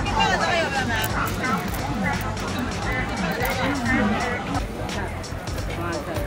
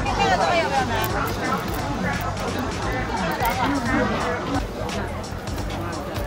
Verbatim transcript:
这个这个要不要买？